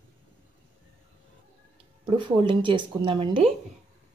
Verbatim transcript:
ఇప్పుడు ఫోల్డింగ్ చేసుకుందామండి.